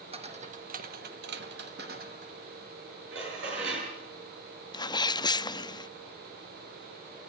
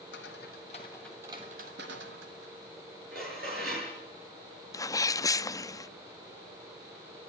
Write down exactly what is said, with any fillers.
(no speech)